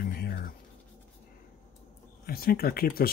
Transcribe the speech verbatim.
in here. I think I'll keep this